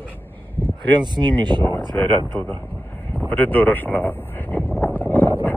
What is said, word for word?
Хрен с ними, что вот ряд туда. Придурочно.